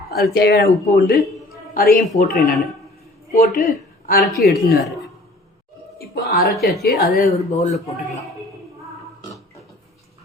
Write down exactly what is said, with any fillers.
அது தேவையான உப்பு வந்து அதையும் போட்டுறேன். நான் போட்டு அரைச்சி எடுத்துன்னு இப்போ அரைச்சாச்சு. அதை ஒரு பவுலில் போட்டுக்கலாம்.